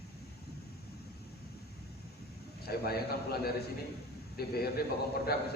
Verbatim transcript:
Saya bayangkan pulang dari sini D P R D, Pak Komporda